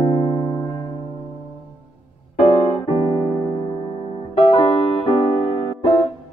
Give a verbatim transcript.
(no speech)